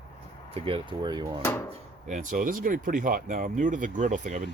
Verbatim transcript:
to get it to where you want it. And so this is going to be pretty hot. Now, I'm new to the griddle thing. I've been